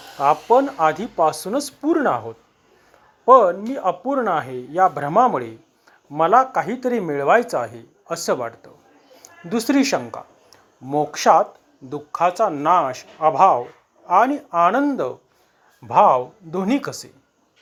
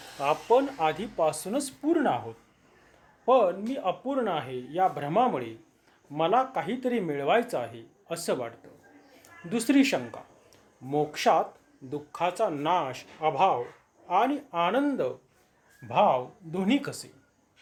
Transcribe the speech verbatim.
आपण आधीपासूनच पूर्ण आहोत, पण मी अपूर्ण आहे या भ्रमामुळे मला काहीतरी मिळवायचं आहे असं वाटतं. दुसरी शंका, मोक्षात दुःखाचा नाश, अभाव आणि आनंद भाव दोन्ही कसे?